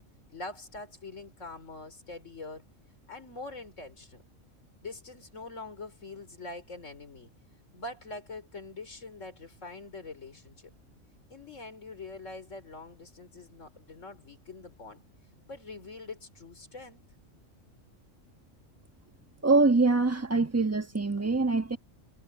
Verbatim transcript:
Love starts feeling calmer, steadier, and more intentional. Distance no longer feels like an enemy, but like a condition that refined the relationship. In the end, you realize that long distance is not, did not weaken the bond, but revealed its true strength. Oh, yeah, I feel the same way, and I think